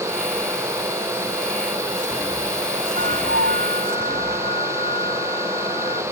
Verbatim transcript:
(no speech)